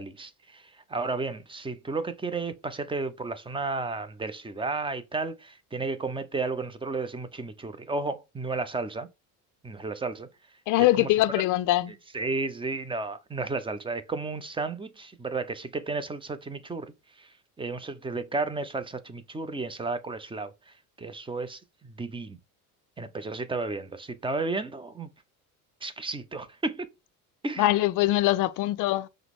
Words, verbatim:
Liz. Ahora bien, si tú lo que quieres es pasearte por la zona de la ciudad y tal, tienes que comerte algo que nosotros le decimos chimichurri. Ojo, no es la salsa, no es la salsa. Era Es lo que como te si iba a fuera... preguntar. Sí, sí, no, no es la salsa. Es como un sándwich, ¿verdad? Que sí que tiene salsa chimichurri. Eh, un sándwich de carne, salsa chimichurri y ensalada coleslaw. Que eso es divino. En especial si está bebiendo. Si está bebiendo, mm, exquisito. Vale, pues me los apunto.